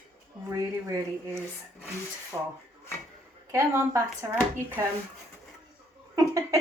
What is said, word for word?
Really, really is beautiful. Come on, Battera, you come.